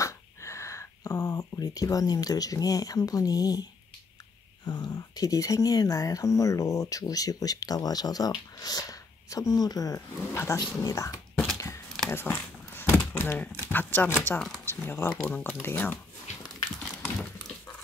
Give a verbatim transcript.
어, 우리 디버님들 중에 한 분이 어, 디디 생일날 선물로 주시고 싶다고 하셔서 선물을 받았습니다. 그래서 오늘 받자마자 좀 열어보는 건데요.